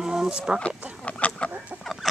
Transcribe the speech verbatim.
and sprocket.